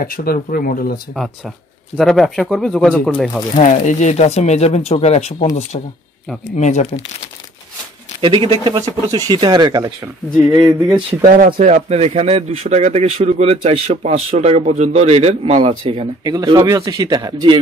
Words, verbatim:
একশোটার উপরে মডেল আছে। আচ্ছা, যারা ব্যবসা করবে যোগাযোগ করলেই হবে। হ্যাঁ, এই যে এটা আছে মেজাপেন চোকার একশো পঞ্চাশ টাকা। ওকে, মেজাপেন। এদিকে দেখতে পাচ্ছি প্রচুর সীতাহারের কালেকশন। জি, এইদিকে সীতাহার আছে আপনার এখানে দুশো টাকা থেকে শুরু করে চারশো পাঁচশো টাকা পর্যন্ত রেটের মাল আছে এখানে। এগুলো সবই হচ্ছে সীতাহার। জি।